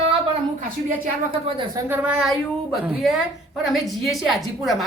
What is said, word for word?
પણ હું ખાસી બે ચાર વખત દર્શન કરવા આવ્યું બધું એ પણ અમે જઈએ છીએ હાજીપુર.